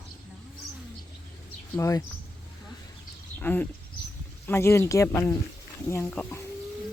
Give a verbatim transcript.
บอยอันมายืนเก็บอันยังก็